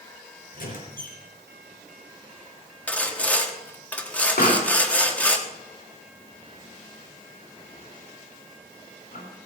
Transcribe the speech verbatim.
(no speech)